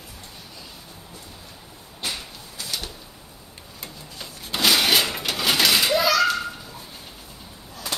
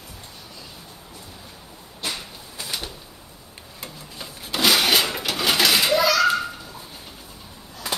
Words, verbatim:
(no speech)